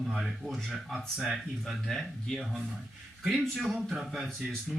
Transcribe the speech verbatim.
діагоналі. Отже, АС і ВД діагональ. Крім цього, в трапеції існує